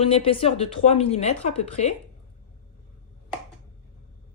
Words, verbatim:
Une épaisseur de trois millimètres à peu près.